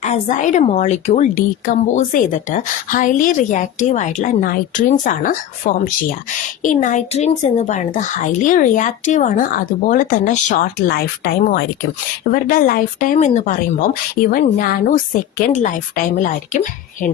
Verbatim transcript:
Aside molecule decompose ചെയ്തിട്ട് highly reactive ആയിട്ടുള്ള നൈട്രീൻസ് ആണ് ഫോം ചെയ്യുക. ഈ നൈട്രീൻസ് എന്ന് പറയുന്നത് ഹൈലി റിയാക്റ്റീവ് ആണ്, അതുപോലെ തന്നെ ഷോർട്ട് ലൈഫ് ടൈമും ആയിരിക്കും. ഇവരുടെ ലൈഫ് ടൈം എന്ന് പറയുമ്പം ഇവൻ നാനോ സെക്കൻഡ് ലൈഫ് ടൈമിലായിരിക്കും